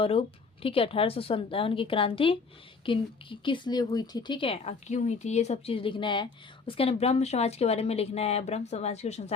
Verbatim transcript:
स्वरूप, ठीक है। अठारह सौ संतावन की क्रांति किन कि, किस लिए हुई थी, ठीक है, और क्यों हुई थी, ये सब चीज़ लिखना है। उसके बाद ब्रह्म समाज के बारे में लिखना है, ब्रह्म समाज के संसार